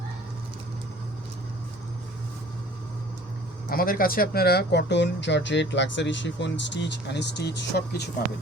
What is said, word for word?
আমাদের কাছে আপনারা cotton, georgette, luxury chiffon, stitch, unstitch সব কিছু পাবেন।